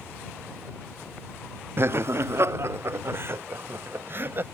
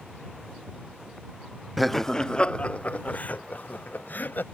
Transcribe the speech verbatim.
(no speech)